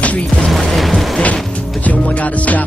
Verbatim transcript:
street is my everything. But yo, I gotta stop